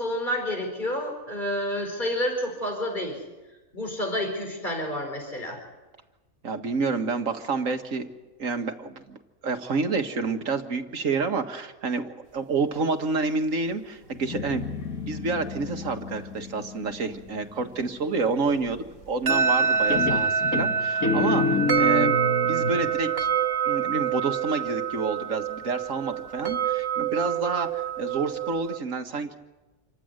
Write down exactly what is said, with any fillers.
salonlar gerekiyor. Ee, sayıları çok fazla değil. Bursa'da iki üç tane var mesela. Ya bilmiyorum, ben baksam belki yani ben, Konya'da yaşıyorum. Biraz büyük bir şehir ama hani olup olmadığından emin değilim. Ya geçen hani biz bir ara tenise sardık arkadaşlar aslında, şey e, kort tenisi oluyor ya, onu oynuyorduk. Ondan vardı bayağı sahası falan. Ama e, biz böyle direkt ne bileyim bodoslama girdik gibi oldu biraz. Bir ders almadık falan. Biraz daha e, zor spor olduğu için hani sanki